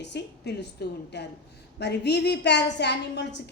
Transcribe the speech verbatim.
పిలుస్తూ ఉంటారు. మరి వివి ప్యారిస్ యానిమల్స్కి